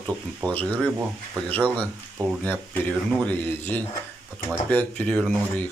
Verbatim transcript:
Только положили рыбу, полежала полдня, перевернули или день, потом опять перевернули их.